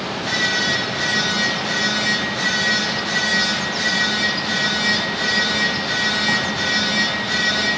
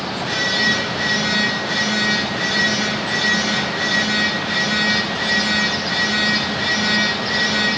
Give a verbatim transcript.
(no speech)